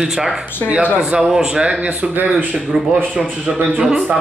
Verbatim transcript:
Przyczak, ja to założę, nie sugeruj się grubością, czy że będzie mhm. odstawał.